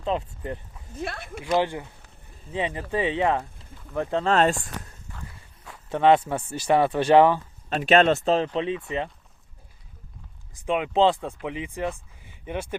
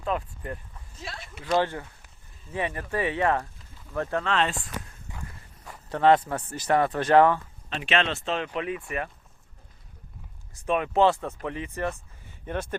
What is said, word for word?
Tov теперь. Я? Žodžiu. Ne, ne tai, ja. Va tenais. Tenais mes iš ten atvažiavom. Ant kelio stovi policija. Stovi postas policijos. Ir aš taip